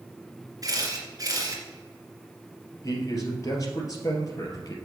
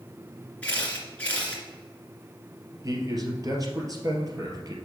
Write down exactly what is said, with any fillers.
He is a desperate spendthrift.